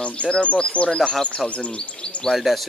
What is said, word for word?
Um, there are about four and a half thousand wild asses